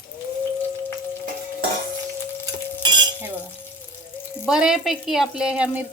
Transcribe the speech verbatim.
हे बघा, बऱ्यापैकी आपल्या ह्या मिरच्या